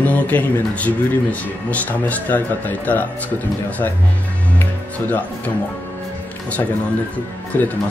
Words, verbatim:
もののけ姫のジブリ飯、もし試したい方いたら作ってみてください。それでは今日もお酒飲んでくれてます